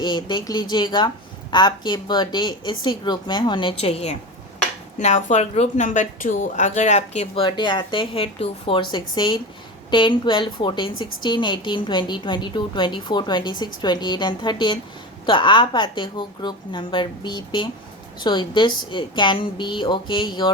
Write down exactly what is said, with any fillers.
ए देख लीजिएगा, आपके बर्थडे इसी ग्रुप में होने चाहिए। Now for group number two, अगर आपके बर्थडे आते हैं to four six eight ten twelve fourteen sixteen eighteen twenty twenty two twenty four twenty six twenty eight and thirteen, तो आप आते हो ग्रुप नंबर बी पे। So this can be okay your